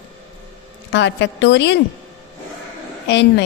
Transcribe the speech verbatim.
r factorial n